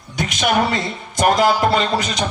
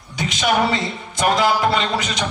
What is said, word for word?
दीक्षाभूमी चौदा ऑक्टोबर एकोणीसशे